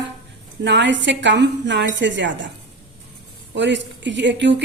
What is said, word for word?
ना इससे कम ना इससे ज्यादा। और इस क्योंकि